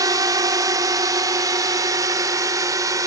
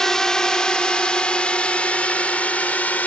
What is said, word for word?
(no speech)